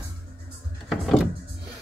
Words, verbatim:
(no speech)